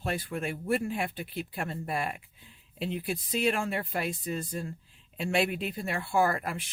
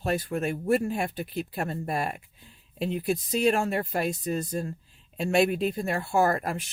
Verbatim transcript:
place where they wouldn't have to keep coming back. And you could see it on their faces, and, and maybe deep in their heart, I'm